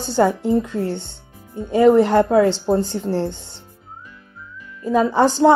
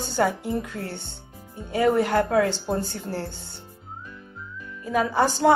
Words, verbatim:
causes an increase in airway hyperresponsiveness. In an asthma